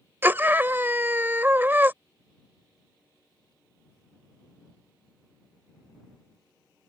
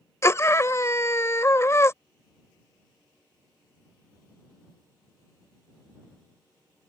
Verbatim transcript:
(no speech)